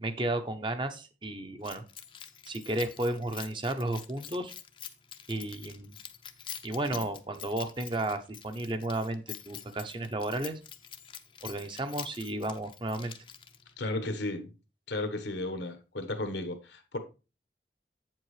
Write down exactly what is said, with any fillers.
me he quedado con ganas y bueno, si querés podemos organizar los dos juntos y, y bueno, cuando vos tengas disponible nuevamente tus vacaciones laborales, organizamos y vamos nuevamente. Claro que sí, claro que sí, de una. Cuenta conmigo. Por,